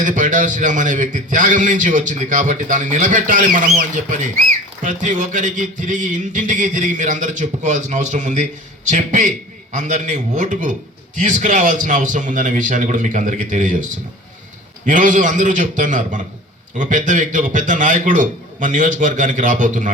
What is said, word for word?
పరిటాల శ్రీరామ్ అనే వ్యక్తి త్యాగం నుంచి వచ్చింది కాబట్టి దాన్ని నిలబెట్టాలి మనము అని చెప్పని ప్రతి ఒక్కరికి తిరిగి ఇంటింటికి తిరిగి మీరు అందరూ చెప్పుకోవాల్సిన అవసరం ఉంది. చెప్పి అందరినీ ఓటుకు తీసుకురావాల్సిన అవసరం ఉందనే విషయాన్ని కూడా మీకు అందరికీ తెలియజేస్తున్నాం. ఈరోజు అందరూ చెప్తున్నారు, మనకు ఒక పెద్ద వ్యక్తి, ఒక పెద్ద నాయకుడు మన నియోజకవర్గానికి రాబోతున్నాడు.